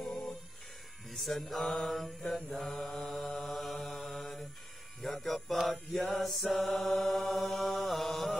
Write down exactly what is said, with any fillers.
bisan ang tanan nga kapagyasa